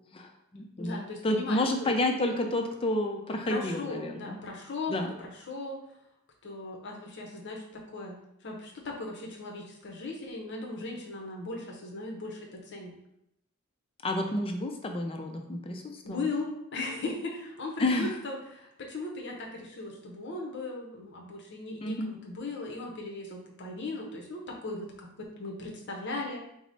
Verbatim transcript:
Да, то есть Тут понимаешь, может что понять только тот, кто проходил, прошел, да, наверно. прошел, кто Да. прошел, кто ас вообще осознает, что такое, что что такое вообще человеческая жизнь. Но я думаю, женщина, она больше осознает, больше это ценит. А вот муж был с тобой на родах? Он присутствовал? Был. Он присутствовал. Почему-то я так решила, чтобы он был, м, а больше и не и Мгм. некому-то было. И он перерезал пуповину. То есть, ну, такой вот, как вот мы представляли.